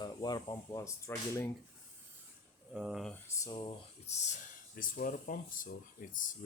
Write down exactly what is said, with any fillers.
water pump was struggling, uh, so it's this water pump, so it's